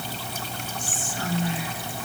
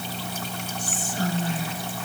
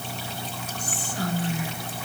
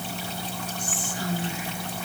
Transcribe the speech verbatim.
Summer.